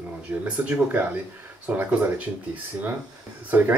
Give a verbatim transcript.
Oggi. I messaggi vocali sono una cosa recentissima, storicamente